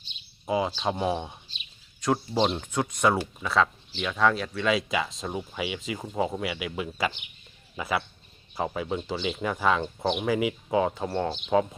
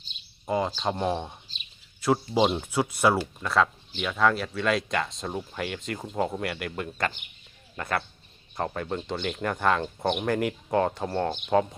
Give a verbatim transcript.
อทม.ชุดบนชุดสรุปนะครับเดี๋ยวทางแอดวิไลจะสรุปให้ เอฟ ซี คุณพ่อคุณแม่ได้เบิ่งกันนะครับเข้าไปเบิ่งตัวเลขแนวทางของแม่นิดกทม.พร้อม